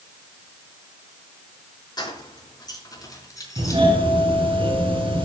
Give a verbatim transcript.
(no speech)